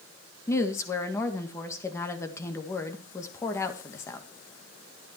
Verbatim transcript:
News, where a Northern force could not have obtained a word, was poured out for the South.